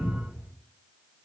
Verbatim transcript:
(no speech)